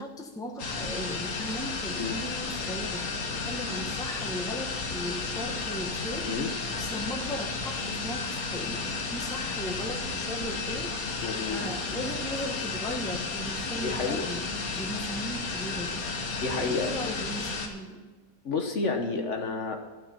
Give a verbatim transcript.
اتحط في موقف حقيقي إحنا ممكن نقول دايما نتكلم عن الصح والغلط والشر والخير، بس لما أكبر أتحط في موقف حقيقي في صح وغلط وشر وخير، وجهة نظري بتتغير دي حقيقة بالمفاهيم الكبيرة دي. دي إيه حقيقة رأيك بالمفاهيم دي؟ بصي يعني أنا